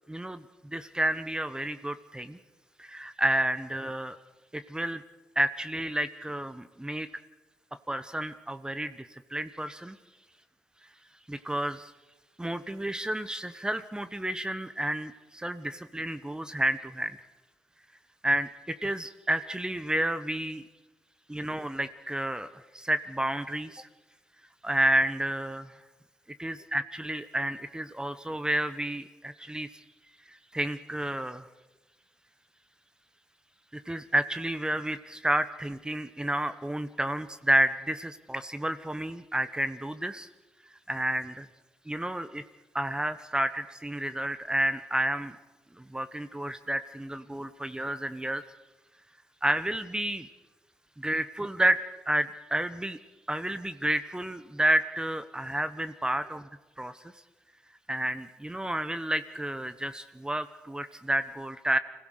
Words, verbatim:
you know this can be a very good thing, and uh, it will actually like um make a person a very disciplined person, because motivation, self motivation and self discipline goes hand to hand, and it is actually where we, you know like uh, set boundaries, and uh, it is actually, and it is also where we actually think uh, it is actually where we start thinking in our own terms that this is possible for me, I can do this. And you know if I have started seeing result and I am working towards that single goal for years and years, I will be grateful that I I would be I will be grateful that uh, I have been part of this process, and you know I will like uh, just work towards that goal.